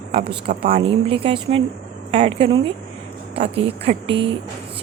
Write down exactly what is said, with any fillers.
अब उसका पानी इमली का इसमें ऐड करूँगी ताकि ये खट्टी